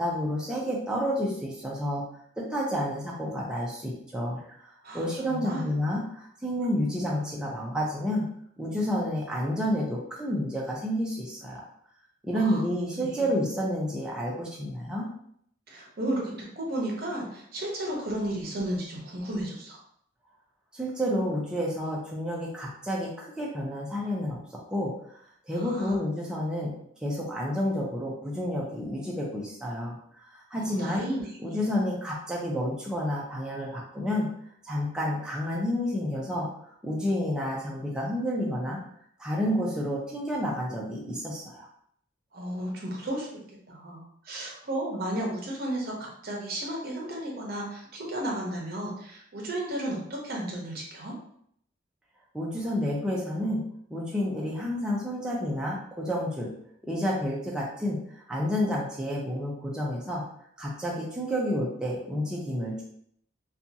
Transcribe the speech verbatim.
바닥으로 세게 떨어질 수 있어서 뜻하지 않은 사고가 날 수 있죠. 또 아, 정말? 실험장비나 생명 유지 장치가 망가지면 우주선의 안전에도 큰 문제가 생길 수 있어요. 이런 아, 일이 실제로 그래. 있었는지 알고 싶나요? 오, 이렇게 듣고 보니까 실제로 그런 일이 있었는지 좀 궁금해졌어. 실제로 우주에서 중력이 갑자기 크게 변한 사례는 없었고, 대부분 아, 우주선은 계속 안정적으로 무중력이 유지되고 있어요. 어, 하지만 다행이네. 우주선이 갑자기 멈추거나 방향을 바꾸면 잠깐 강한 힘이 생겨서 우주인이나 장비가 흔들리거나 다른 곳으로 튕겨나간 적이 있었어요. 어, 좀 무서울 수도 있겠다. 그럼 만약 우주선에서 갑자기 심하게 흔들리거나 튕겨나간다면 우주인들은 어떻게 안전을 지켜? 우주선 내부에서는 우주인들이 항상 손잡이나 고정줄, 의자 벨트 같은 안전장치에 몸을 고정해서 갑자기 충격이 올 때 움직임을